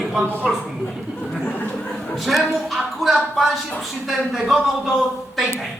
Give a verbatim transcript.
Pan po polsku mówi. Czemu akurat pan się przytendegował do tej tej?